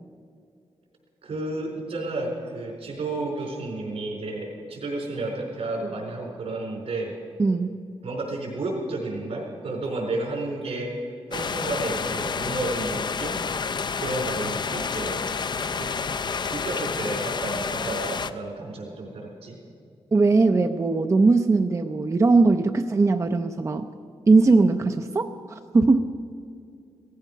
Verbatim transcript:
그 있잖아 그 지도 교수님이 이제 지도 교수님한테 대화를 많이 하고 그러는데 음. 뭔가 되게 모욕적인 말? 그동안 내가 한 게 세상에 있는 느낌? 그런 걸 느꼈을 때 그런 감정이 좀 들었지. 왜, 왜, 뭐, 논문 쓰는데 뭐, 이런 걸 이렇게 썼냐, 막 이러면서 막, 인신공격하셨어?